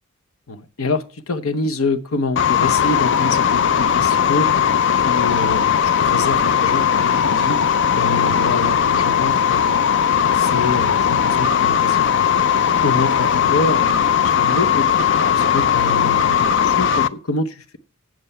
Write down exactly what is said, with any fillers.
Ouais et alors tu t'organises, heu, comment pour essayer d'atteindre cet équilibre? Est-ce que tu, heu, tu te réserves des jours où tu te dis: «Heu, voilà, quand je rentre, heu, c'est, heu, je me concentre pour passer au moins trois quarts d'heure à à travailler» ou est-ce que tu as des habitudes? Co comment tu fais?